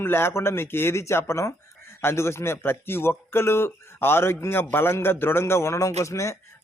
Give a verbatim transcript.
లేకుండా మీకు ఏది చెప్పను. అందుకోసమే ప్రతి ఒక్కరు ఆరోగ్యంగా బలంగా దృఢంగా ఉండడం కోసమే